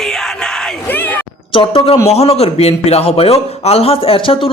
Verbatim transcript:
চট্টগ্রাম মহানগর বিএনপির আহ্বায়ক আলহাজ এরশাদুল